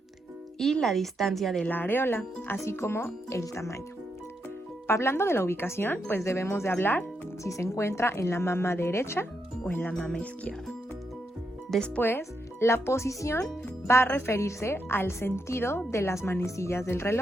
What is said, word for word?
y la distancia de la areola, así como el tamaño. Hablando de la ubicación, pues debemos de hablar si se encuentra en la mama derecha o en la mama izquierda. Después, la posición va a referirse al sentido de las manecillas del reloj.